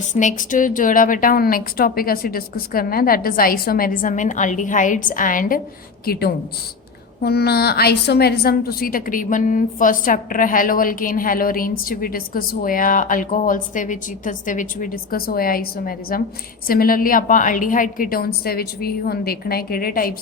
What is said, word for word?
Next जोड़ा बेटा हम नेक्स्ट टॉपिक असी डिस्कस करना है that is isomerism in aldehydes and ketones. हुण आइसोमेरिज्म तुसी तकरीबन first chapter hello alkane hello arenes च भी डिस्कस होया, अल्कोहल्स दे विच ईथर्स दे विच भी डिस्कस होया आइसोमेरिज्म। सिमिलरली आपां अल्डिहाइड कीटोन्स दे विच भी हुण देखना है किहड़े टाइप्स